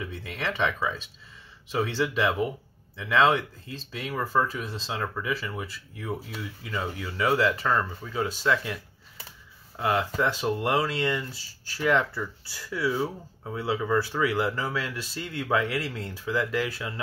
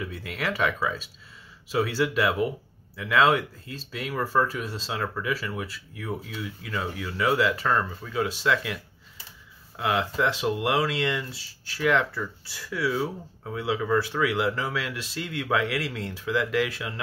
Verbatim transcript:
to be the Antichrist. So he's a devil, and now it, he's being referred to as the son of perdition, which you you you know you know that term. If we go to Second uh, Thessalonians chapter two, and we look at verse three, let no man deceive you by any means, for that day shall not